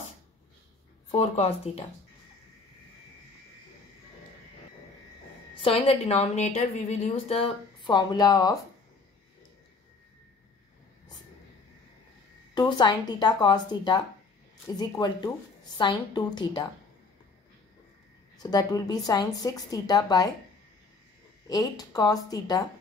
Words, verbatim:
four cos theta. So in the denominator we will use the formula of two sin theta cos theta is equal to sin two theta. So that will be sin six theta by eight cos theta